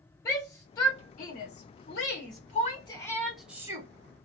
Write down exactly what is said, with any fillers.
Mister Penis, please point and shoot.